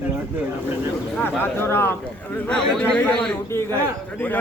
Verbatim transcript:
હાથ જોડા ઉડી ગઈ.